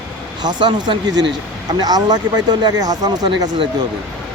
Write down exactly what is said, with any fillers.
হাসান হোসেন কী জিনিস? আপনি আল্লাহকে পাইতে হলে আগে হাসান হোসেনের কাছে যাইতে হবে।